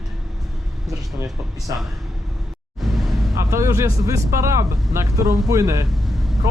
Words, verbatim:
Zresztą jest podpisane. A to już jest wyspa Rab, na którą płynę.